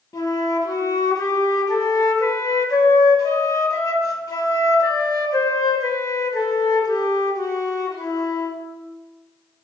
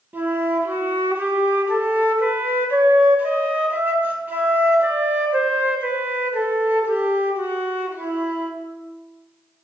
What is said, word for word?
(no speech)